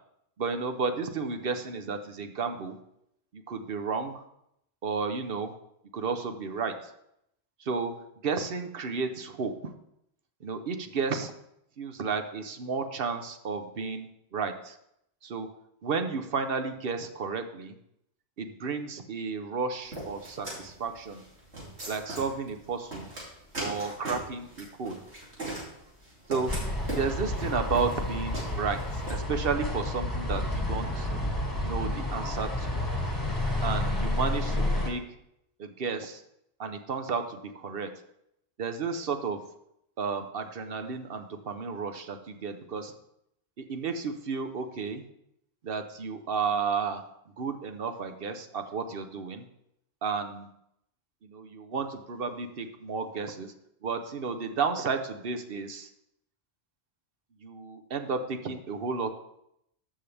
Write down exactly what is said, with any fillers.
But you know, but this thing we're guessing is that it's a gamble. You could be wrong, or you know, you could also be right. So guessing creates hope. You know, each guess feels like a small chance of being right. So when you finally guess correctly, it brings a rush of satisfaction, like solving a puzzle or cracking a code. So there's this thing about being right, especially for something that you don't know the answer to, and you manage to make a guess and it turns out to be correct. There's this sort of uh, adrenaline and dopamine rush that you get because it, it makes you feel okay that you are good enough, I guess, at what you're doing, and you know you want to probably take more guesses. But you know the downside to this is you end up taking a whole lot